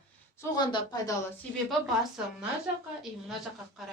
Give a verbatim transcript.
Соған да пайдалы. Себебі басы мына жаққа, и мына жаққа қарай